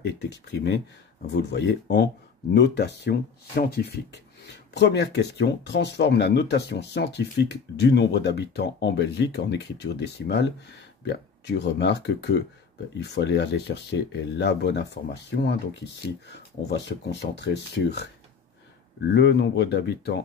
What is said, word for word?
est exprimé, vous le voyez, en notation scientifique. Première question, transforme la notation scientifique du nombre d'habitants en Belgique en écriture décimale. Bien, tu remarques que ben, il faut aller, aller chercher la bonne information. Hein. Donc ici, on va se concentrer sur le nombre d'habitants